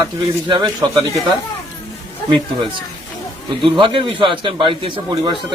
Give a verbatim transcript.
Certificate হিসাবে ছ তারিখে তার মৃত্যু হয়েছে। তো দুর্ভাগ্যের বিষয়, আজকে আমি বাড়িতে এসে পরিবারের সাথে